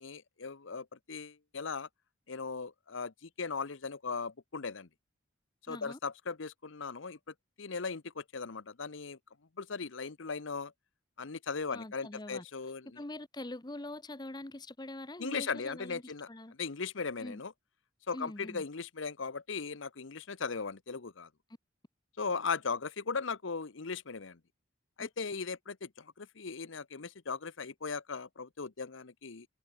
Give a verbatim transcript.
ఎవ్ ఆహ్, ప్రతి నెల నేను ఆహ్, జీకే నాలెడ్జ్ అని ఒక బుక్ ఉండేదండి. సో, ఆహా! దాన్ని సబ్స్క్రైబ్ చేసుకున్నాను. ఈ ప్రతి నెల ఇంటికొచ్చేదనమాట. దాన్ని కంపల్సరీ లైన్ టు లైన్ అన్నీ ఆ! చదివేవాడిని. కరెంట్ చదివేవారు. అఫైర్సు ఇప్పుడు మీరు తెలుగులో చదవడానికి ఇష్టపడేవారా? ఇంగ్లీష్ ఇంగ్లీష్‌లో అండి. అంటే నేను చదవడానికి చిన్న ఇష్టపడేవారా? అంటే ఇంగ్లీష్ మీడియమే హ్మ్. నేను. సో, హ్మ్. కంప్లీట్‌గా హ్మ్. ఇంగ్లీష్ మీడియం కాబట్టి నాకు ఇంగ్లీష్‌లోనే చదివేవాడిని. తెలుగు కాదు. హ్మ్. సో, ఆ జాగ్రఫీ కూడా నాకు ఇంగ్లీష్ మీడియమే అండి. హ్మ్. అయితే ఇదెప్పుడైతే జాగ్రఫీ నాకు ఎంఎస్‌సి జాగ్రఫీ అయిపోయాక ప్రభుత్వ ఉద్యోగానికి